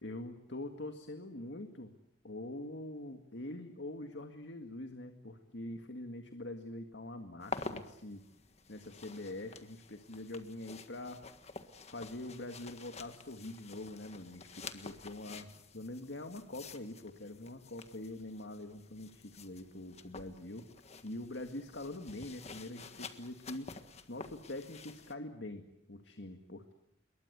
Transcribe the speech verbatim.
Eu tô torcendo muito, ou ele ou o Jorge Jesus, né? Porque infelizmente o Brasil aí tá uma massa nesse, nessa C B F. A gente precisa de alguém aí pra fazer o brasileiro voltar a sorrir de novo, né, mano? A gente precisa ter uma, pelo menos ganhar uma Copa aí, pô. Eu quero ver uma Copa aí, o Neymar levantando um título aí pro, pro Brasil. E o Brasil escalando bem, né? Primeiro a gente precisa que nosso técnico escale bem o time, porque